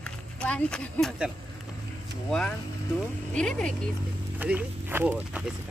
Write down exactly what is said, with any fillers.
one चलो one two धीरे धीरे की फोर ऐसे